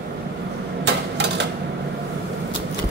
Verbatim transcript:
(no speech)